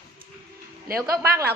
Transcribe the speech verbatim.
Liệu các bác nào